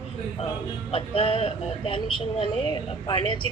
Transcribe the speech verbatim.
आता त्या अनुषंगाने पाण्याची